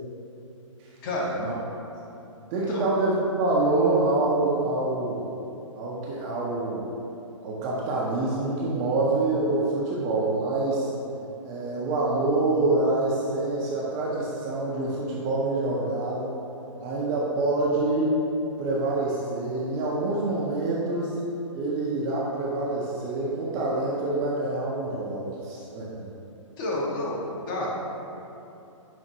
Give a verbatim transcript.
Tem que dar o devido valor ao, ao, ao, que- ao, ao capitalismo que move o futebol, mas é, o amor, a essência, a tradição de um futebol bem jogado ainda pode prevalecer. Em alguns momentos ele irá prevalecer, com talento ele vai ganhar alguns jogos. Então, não, tá.